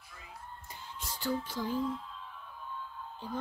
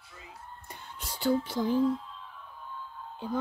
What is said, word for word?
Still playing? Am I